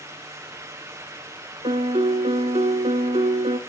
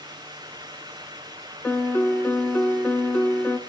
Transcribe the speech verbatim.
(no speech)